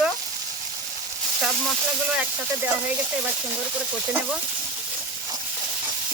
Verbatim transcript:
সব মশলাগুলো একসাথে দেওয়া হয়ে গেছে, এবার সুন্দর করে কষে নেব।